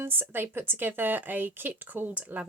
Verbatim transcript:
They put together a kit called Lavender